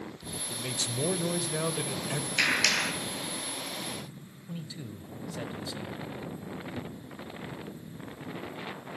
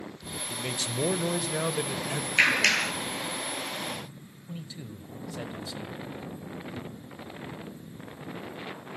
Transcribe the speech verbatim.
It makes more noise now than it ever. twenty-two, said to the speaker.